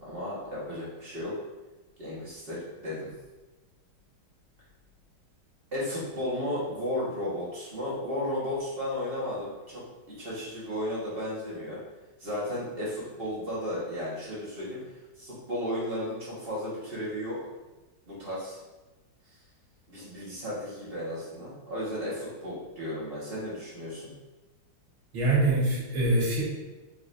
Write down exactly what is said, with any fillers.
Ama yapacak bir şey yok. Gangster dedim. E-futbol mu, War Robots mu? War Robots ben oynamadım. Çok iç açıcı bir oyuna da benzemiyor. Zaten e-futbolda da yani şöyle söyleyeyim. Futbol oyunlarının çok fazla bir türevi yok. Bu tarz. Biz bilgisayardaki gibi en azından. O yüzden e-futbol diyorum ben. Sen ne düşünüyorsun? Yani e, fi-